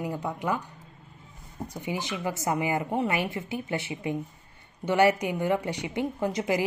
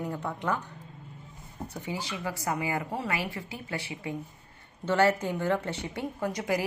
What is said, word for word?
நீங்கள் பார்க்கலாம். So finishing work செமையாக இருக்கும். நைன் ஃபிஃப்டி ப்ளஸ் ஷிப்பிங், தொள்ளாயிரத்தி எண்பது ரூபா ப்ளஸ் ஷிப்பிங். கொஞ்சம் பெரிய